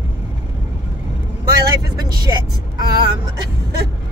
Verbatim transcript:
my life has been shit. Um,